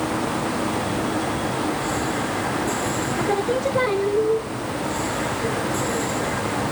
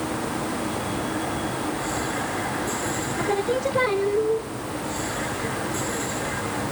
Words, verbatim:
I've got a thing to tell you.